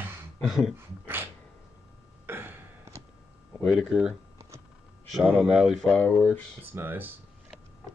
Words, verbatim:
Whitaker. Sean O'Malley fireworks. That's nice.